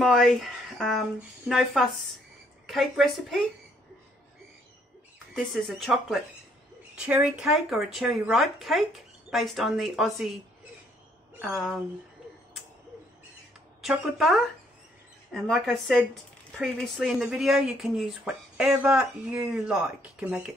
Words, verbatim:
My um, No Fuss cake recipe. This is a chocolate cherry cake or a cherry ripe cake based on the Aussie um, chocolate bar. And like I said previously in the video, you can use whatever you like. You can make it